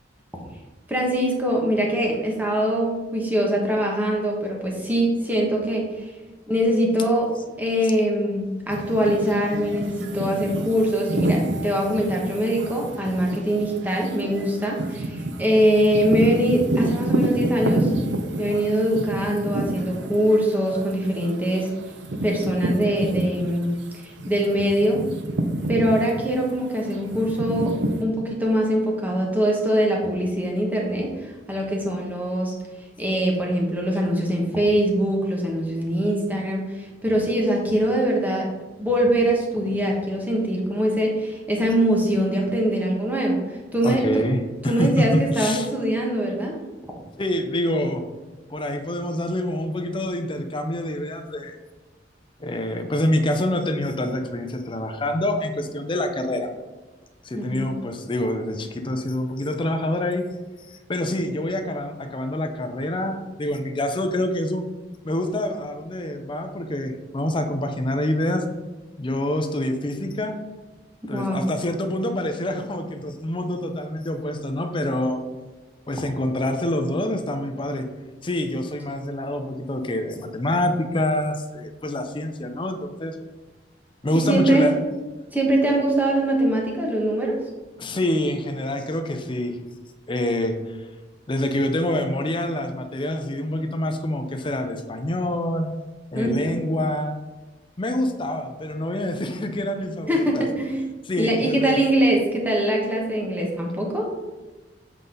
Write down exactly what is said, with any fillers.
Francisco, mira que he estado juiciosa trabajando, pero pues sí, siento que necesito eh, actualizarme, necesito hacer cursos y mira, te voy a comentar, yo me dedico al marketing digital, me gusta. Eh, me he venido, hace más o menos diez años me he venido educando, haciendo cursos con diferentes personas de, de- del medio, pero ahora quiero como que hacer un curso un poquito más enfocado a todo esto de la publicidad en internet, a lo que son los, eh, por ejemplo, los anuncios en Facebook, los anuncios en Instagram, pero sí, o sea, quiero de verdad volver a estudiar, quiero sentir como ese, esa emoción de aprender algo nuevo. Tú Ok. me, tú, tú me decías que estabas estudiando, ¿verdad? Sí, digo, por ahí podemos darle como un poquito de intercambio de ideas de, eh, pues en mi caso no he tenido tanta experiencia trabajando en cuestión de la carrera. Sí he tenido, Ujú. pues digo, desde chiquito he sido un poquito trabajador ahí, pero sí, yo voy acaba- acabando la carrera, digo, en mi caso creo que eso me gusta a dónde va porque vamos a compaginar ideas. Yo estudié física, entonces hasta Wow. cierto punto pareciera como que to- un mundo totalmente opuesto, ¿no? Pero pues encontrarse los dos está muy padre. Sí, yo soy más del lado un poquito que de matemáticas, eh, pues la ciencia, ¿no? Entonces, me ¿Y gusta mucho la... siempre, siempre te han gustado las matemáticas, los números? Sí, en general creo que sí. Eh, desde que yo tengo memoria, las materias así un poquito más como, ¿qué será? De español, eh, Ujú. lengua, me gustaban, pero no voy a decir que eran mis favoritas. ¿Y, la- Sí, y qué tal desde... inglés? ¿Qué tal la clase de inglés? ¿Tampoco?